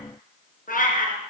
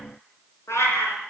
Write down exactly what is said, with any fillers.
(no speech)